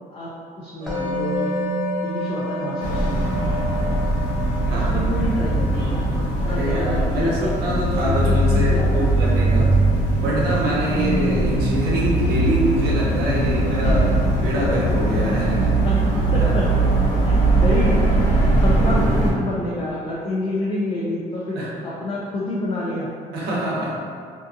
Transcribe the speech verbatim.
तो आप उसमें तो एक इश्यू आता है मास्क इश्यू। हाँ, आपने पूरी ट्राई करनी है अरे यार मेरा सपना तो था बचपन से वो करने का बट ना मैंने ये इंजीनियरिंग खेली मुझे लगता है ये मेरा बेड़ा गर्क हो गया है नहीं, सपना खुद बनने का, अगर इंजीनियरिंग ले ली तो फिर अपना खुद ही बना लिया।